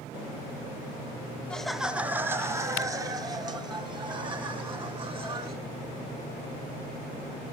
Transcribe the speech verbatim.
(no speech)